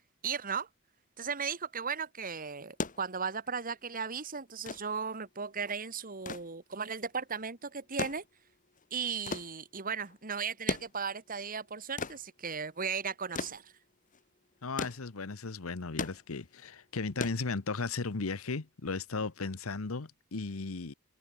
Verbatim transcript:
ir, ¿no? Entonces me dijo que bueno, que cuando vaya para allá que le avise, entonces yo me puedo quedar ahí en su, como en el departamento que tiene y, y bueno, no voy a tener que pagar esta día por suerte, así que voy a ir a conocer. No, eso es bueno, eso es bueno. Vieras que, que a mí también se me antoja hacer un viaje, lo he estado pensando